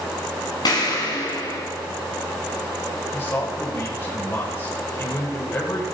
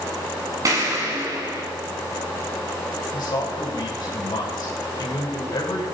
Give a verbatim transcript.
He sought for weeks and months. He went through every